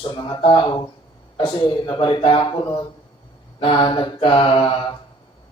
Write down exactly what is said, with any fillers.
sa mga tao kasi nabalitaan ko noon na nagka